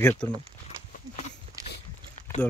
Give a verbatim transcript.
చెప్తున్నాం